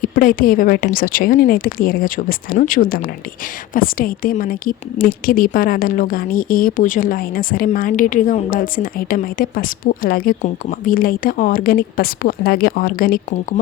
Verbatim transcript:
ఇప్పుడైతే ఏవేవి ఐటమ్స్ వచ్చాయో నేనైతే క్లియర్గా చూపిస్తాను, చూద్దాం రండి. ఫస్ట్ అయితే మనకి నిత్య దీపారాధనలో కానీ ఏ పూజల్లో అయినా సరే మ్యాండేటరీగా ఉండాల్సిన ఐటమ్ అయితే పసుపు అలాగే కుంకుమ. వీళ్ళైతే ఆర్గానిక్ పసుపు అలాగే ఆర్గానిక్ కుంకుమ